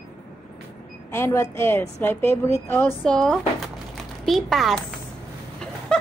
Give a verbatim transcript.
And what else? My favorite also, pipas.